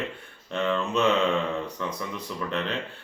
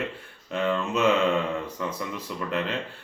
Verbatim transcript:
ரொம்ப ச சந்தோஷப்பட்டார்.